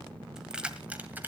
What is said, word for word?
(no speech)